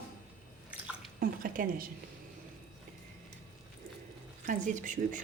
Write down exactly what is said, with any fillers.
نبقى كنعجن، غنزيد بشويه بشويه.